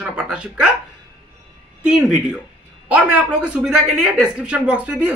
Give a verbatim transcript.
Partnership का तीन video. और मैं आप लोगों की सुविधा के लिए डिस्क्रिप्शन बॉक्स में भी